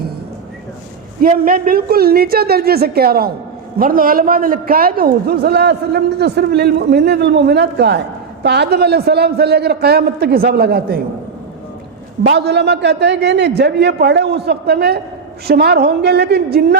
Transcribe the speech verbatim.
ये मैं बिल्कुल नीचे दर्जे से कह रहा हूँ, वरना उलमा ने लिखा है कि हुजूर सल्लल्लाहु अलैहि वसल्लम ने तो सिर्फ लिल मुमिनीन वल मुमिनात कहा है, तो आदम अलैहिस्सलाम से लेकर क़यामत तक हिसाब लगाते हैं। बाज़ उलमा कहते हैं कि नहीं, जब ये पढ़े उस वक्त में शुमार होंगे, लेकिन जिन्ना